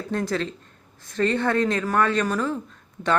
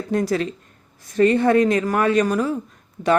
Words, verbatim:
యత్నించిరి. Srihari నిర్మాల్యమును